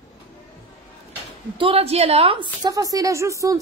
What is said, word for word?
الذره ديالها ستة فاصلة جوج